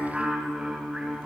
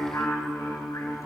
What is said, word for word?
(no speech)